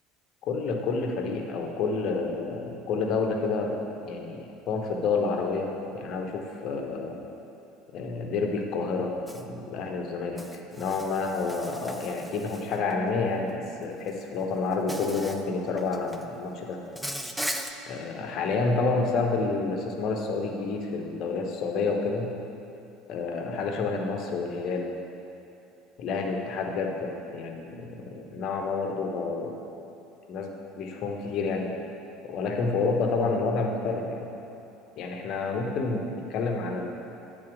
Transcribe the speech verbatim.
كل كل فريق او كل كل دوله كده، يعني خصوصا في الدول العربيه. يعني انا بشوف آه، ديربي القاهره، الاهلي والزمالك نوعا ما هو آه، يعني اكيد هو مش حاجه عالميه يعني، بس تحس في الوطن العربي كله ممكن يتفرج على الماتش ده. آه، حاليا طبعا بسبب الاستثمار السعودي الجديد في الدوريات السعوديه وكده، آه، حاجه شبه النصر والهلال، الاهلي واتحاد جده يعني، نوعا ما برضه الناس بيشوفوهم كتير يعني. ولكن في اوروبا طبعا الوضع مختلف يعني. يعني احنا ممكن نتكلم عن